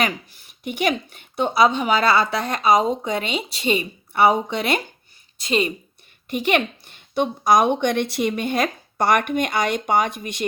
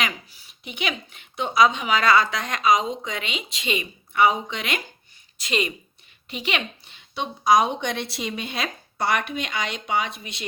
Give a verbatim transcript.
ठीक है। तो अब हमारा आता है आओ करें छः, आओ करें छः, ठीक है। तो आओ करें छः में है पाठ में आए पांच विशेष